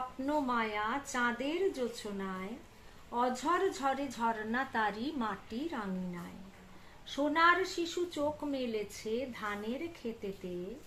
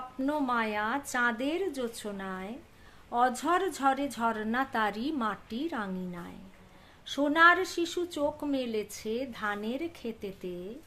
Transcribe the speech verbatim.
স্বপ্ন মায়া চাঁদের জোছনায়, অঝর ঝরে ঝর্ণা তারি মাটির আঙিনায়। সোনার শিশু চোখ মেলেছে ধানের ক্ষেতেতে,